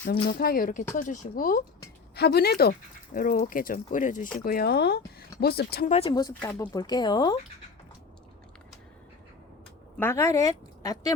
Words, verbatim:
넉넉하게 이렇게 쳐주시고 화분에도 이렇게 좀 뿌려주시고요. 모습, 청바지 모습도 한번 볼게요. 마가렛 라떼